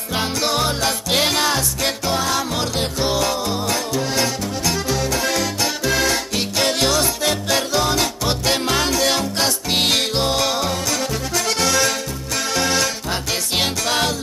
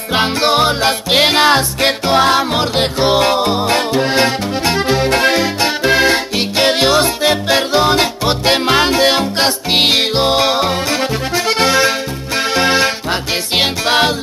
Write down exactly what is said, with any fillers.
arrastrando las penas que tu amor dejó. Y que Dios te perdone o te mande un castigo, pa' que sientas